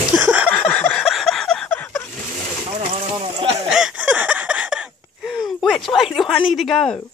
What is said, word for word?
Hold on, hold on, hold on. Which way do I need to go?